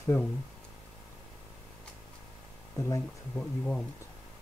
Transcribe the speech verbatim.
film the length of what you want.